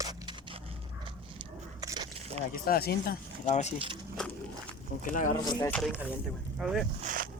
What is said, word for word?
Aquí está la cinta. Ahora sí. ¿Con qué la agarro? Porque está bien caliente, güey. A ver.